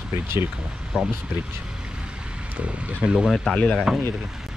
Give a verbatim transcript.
Bridge Chilka proms bridge. तो इसमें लोगों ने ताले लगाए हैं, ये देखिए